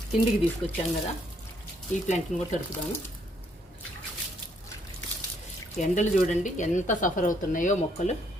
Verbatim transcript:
కిందికి తీసుకొచ్చాం కదా, ఈ ప్లాంట్ని కూడా తరుపుదాము. ఎండలు చూడండి ఎంత సఫర్ అవుతున్నాయో మొక్కలు.